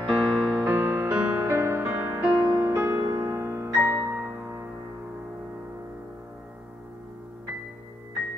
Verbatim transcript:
(no speech)